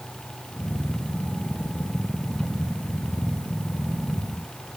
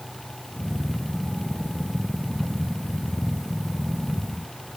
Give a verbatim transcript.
(no speech)